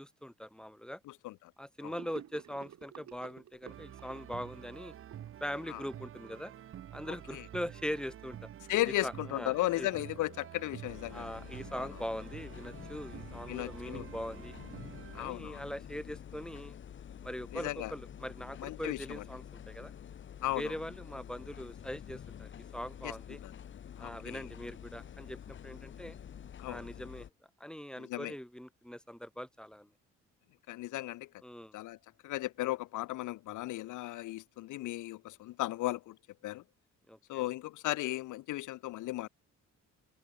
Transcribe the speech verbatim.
చూస్తూ ఉంటారు మామూలుగా. చూస్తుంటారు. ఆ అవును. సినిమాలో వచ్చే సాంగ్స్ గనుక బాగుంటే గనుక ఈ సాంగ్ బాగుందని ఫ్యామిలీ ఆ! గ్రూప్ ఉంటుంది గదా! అందులో ఓకే. గ్రూప్‌లో షేర్ చేస్తూ ఉంటాం. షేర్ ఈ సా ఆ! చేసుకుంటుంటారు. ఓహ్! షేర్ నిజంగా ఇది కూడా చక్కటి విషయం ఆ! నిజంగా. ఈ సాంగ్ అవును. బావుంది. వినొచ్చు. ఈ సాంగ్‌లో వినొచ్చు. మీనింగ్ బావుంది అని అవునవును. అలా షేర్ చేసుకొని మరి నిజంగా ఒకళ్ళకొకళ్ళు మరి నాకు కూడా మంచి కొన్ని విషయం తెలియని అండి. సాంగ్స్ ఉంటాయి గదా! వేరే అవునవును. వాళ్ళు మా బంధువులు సజెస్ట్ చేస్తుంటారు. ఈ సాంగ్ బావుంది. చేస్తుంటారు. ఆ! ఓకే. వినండి మీరు కూడా అని చెప్పినప్పుడు ఏంటంటే ఆ! అవును. నిజమే అని నిజమే. అనుకోని వినుకున్న సందర్భాలు చాలా ఉన్నాయి. క నిజంగా అండి. క హ్మ్. చాలా చక్కగా చెప్పారు. ఒక పాట మనకు బలాన్ని ఎలా ఇస్తుంది, మీ యొక్క సొంత అనుభవాలు కూడా చెప్పారు. సో, ఓకే అండి. ఇంకొకసారి మంచి విషయంతో మళ్ళీ మా